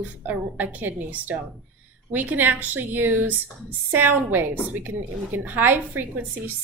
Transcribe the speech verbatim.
a, a kidney stone. We can actually use sound waves. We can, we can high frequency